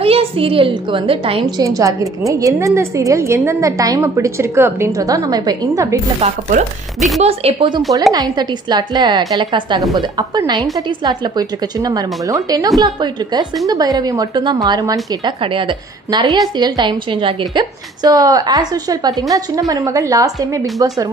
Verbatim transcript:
நிறைய சீரியலுக்கு வந்து time change ஆகியிருக்குங்க. எந்தெந்த சீரியல் எந்தெந்த டைமை பிடிச்சிருக்கு அப்படின்றத நம்ம இப்போ இந்த அப்டேட்ல பார்க்க போறோம். பிக் பாஸ் எப்போதும் போல நைன் தேர்ட்டி ஸ்லாட்ல டெலிகாஸ்ட் ஆக போகுது. அப்போ நைன் தேர்ட்டி ஸ்லாட்ல போயிட்டு இருக்க சின்ன மருமகளும் டென் ஓ கிளாக் போயிட்டு இருக்க சிந்து பைரவி மட்டும் தான் மாறுமான்னு கேட்டா கிடையாது. நிறைய சீரியல் டைம் சேஞ்ச் ஆகியிருக்கு. ஸோ ஆஸ் யூஷுவல் பார்த்தீங்கன்னா சின்ன மருமகள் லாஸ்ட் டைமே பிக் பாஸ் வரும்